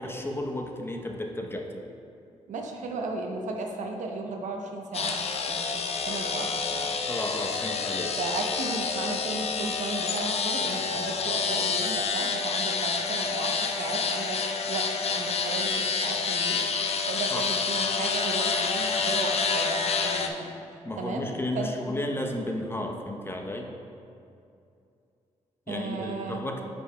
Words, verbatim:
الشغل وقت اللي تبدا ترجع تاني. ماشي حلو أوي، المفاجأة السعيدة اليوم أربعة وعشرين ساعة مش كمان أربعة وعشرين ساعة. خلاص خلاص فهمت عليك. فأكيد مش معنى كده إن كل شوية بتعمل شغل إنك عندك وقت طويل اليوم، لأ أنت عندك مثلًا في عشر ساعات عندك وقت، عندك حوالي ست ساعات كاملين تقدر آه. تعمل فيهم حاجة ووقت تاني غير وقت النوم. ما هو تمام؟ المشكلة إن فأنت الشغلين لازم بالنهار، فهمتِ علي؟ يعني آآ الركض